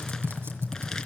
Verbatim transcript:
(no speech)